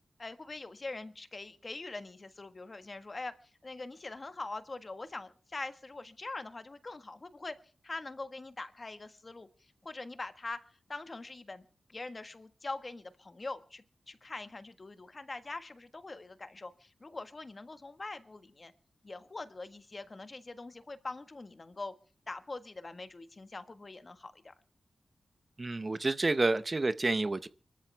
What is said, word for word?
哎，会不会有些人只给给予了你一些思路，比如说有些人说：“哎呀，那个你写得很好啊，作者，我想下一次如果是这样儿的话就会更好。”会不会他能够给你打开一个思路，或者你把它当成是一本别人的书，交给你的朋友去去看一看、去读一读，看大家是不是都会有一个感受。如果说你能够从外部里面也获得一些，可能这些东西会帮助你能够打破自己的完美主义倾向，会不会也能好一点儿？嗯，我觉得这个这个建议我觉